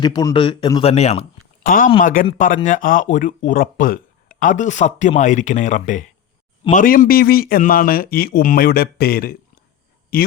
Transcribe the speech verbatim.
ഇരിപ്പുണ്ട് എന്ന് തന്നെയാണ്. ആ മകൻ പറഞ്ഞ ആ ഒരു ഉറപ്പ് അത് സത്യമായിരിക്കണേ റബ്ബേ. മറിയം ബീവി എന്നാണ് ഈ ഉമ്മയുടെ പേര്. ഈ